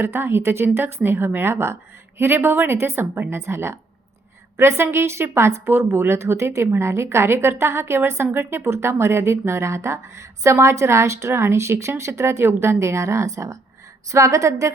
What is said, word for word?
करता हितचिंतक स्नेह मेळावा हिरेभवन येथे संपन्न झाला. प्रसंगी श्री पाचपोर बोलत होते. ते म्हणाले, कार्यकर्ता हा केवळ संघटनेपुरता मर्यादित न राहता समाज, राष्ट्र आणि शिक्षण क्षेत्रात योगदान देणारा असावा. स्वागत अध्यक्ष